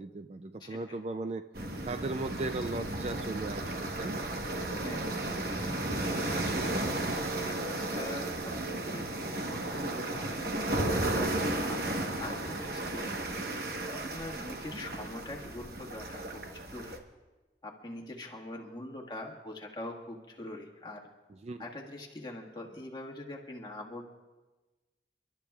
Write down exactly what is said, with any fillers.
দিতে পারে। তখন হয়তোবা মানে তাদের মধ্যে একটা লজ্জা চলে আসবে, তাই না? নিজের সময়টাকে গুরুত্ব দেওয়াটা খুব জরুরি। আপনি নিজের সময়ের মূল্যটা বোঝাটাও খুব জরুরি। আর হুম, আরেকটা জিনিস কি জানেন তো? এইভাবে যদি আপনি না বল